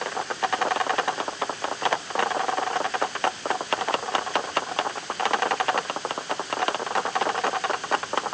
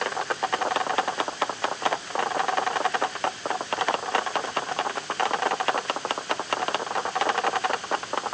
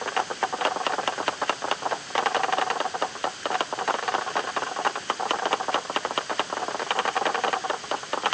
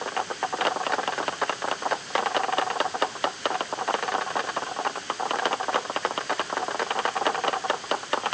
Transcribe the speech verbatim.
(no speech)